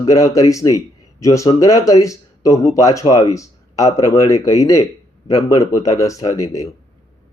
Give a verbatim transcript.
સંગ્રહ કરીશ નહીં, જો સંગ્રહ કરીશ તો હું પાછો આવીશ. આ પ્રમાણે કહીને બ્રાહ્મણ પોતાના સ્થાને ગયો.